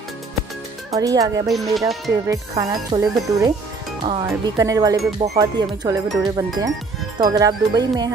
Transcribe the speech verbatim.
और ये आ गया भाई मेरा फेवरेट खाना, छोले भटूरे। और बीकानेर वाले पे बहुत ही हमें छोले भटूरे बनते हैं। तो अगर आप दुबई में हैं